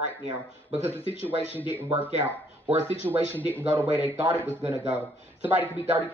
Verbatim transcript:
right now because the situation didn't work out or a situation didn't go the way they thought it was going to go. Somebody could be thirty